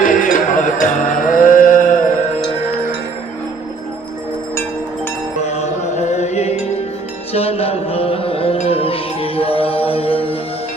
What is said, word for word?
चनमः शिवाय।